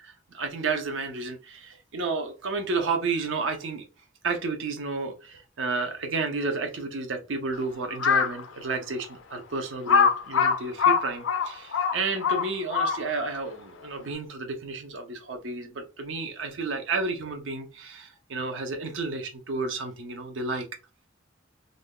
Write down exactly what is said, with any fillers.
I think that's the main reason. You know, coming to the hobbies, you know, I think activities, you know, uh, again, these are the activities that people do for enjoyment, relaxation, or personal growth during their free time. And to me, honestly, I, I have you know been through the definitions of these hobbies, but to me, I feel like every human being, you know, has an inclination towards something, you know, they like.